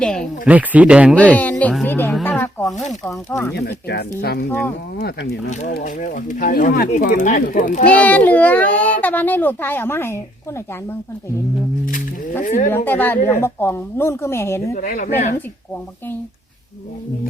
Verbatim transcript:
แดงเลขสีแดงเลยเลขสีแดงแต่ว่ากองเงินกองทองมันสิเป็นสีทองทางนี้เนาะเอาไว้เอาสุดท้ายเอาแม่เหลืองแต่ว่าในรูปไทยเอามาให้คุณอาจารย์เบิ่งเพิ่นก็เห็นอยู่มันสีเหลืองแต่ว่าเหลืองบ่กองนู่นคือแม่เห็นแม่เห็นสิกองบ่แก่